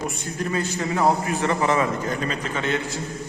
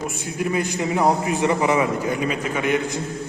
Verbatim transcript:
O sildirme işlemine altı yüz lira para verdik elli metrekare yer için.